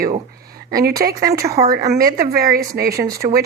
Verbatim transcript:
and you take them to heart amid the various nations to which